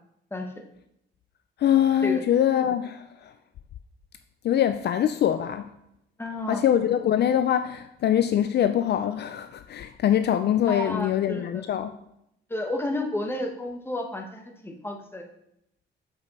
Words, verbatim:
算是嗯，我这个。觉得有点繁琐吧，而且啊，我觉得国内的话，感觉形势也不好，感觉找工作也也有点是的，难找。对，我感觉国内的工作环境还是挺 toxic。